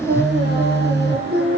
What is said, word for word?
(no speech)